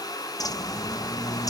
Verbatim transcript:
(no speech)